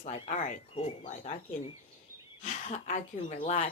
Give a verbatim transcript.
like, all right, cool. Like, I can, I can relax